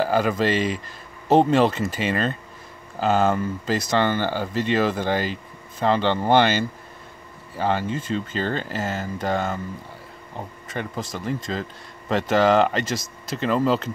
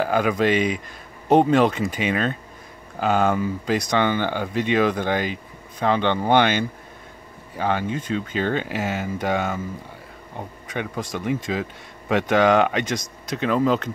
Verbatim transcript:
out of a oatmeal container um, based on a video that I found online on YouTube here, and um, I'll try to post a link to it. But uh, I just took an oatmeal container